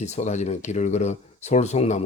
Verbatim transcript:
쏟아지는 길을 걸어 솔송나무